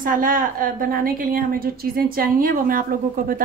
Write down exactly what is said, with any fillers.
मसाला बनाने के लिए हमें जो चीज़ें चाहिए वो मैं आप लोगों को बता